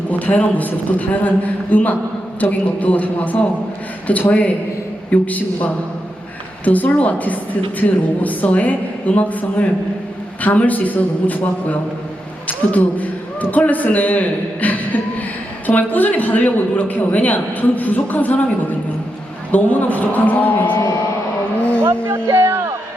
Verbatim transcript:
다양한 모습, 또 다양한 음악적인 것도 담아서 또 저의 욕심과 또 솔로 아티스트로서의 음악성을 담을 수 있어서 너무 좋았고요. 저도 보컬 레슨을 정말 꾸준히 받으려고 노력해요. 왜냐? 저는 부족한 사람이거든요. 너무나 부족한 사람이어서 완벽해요!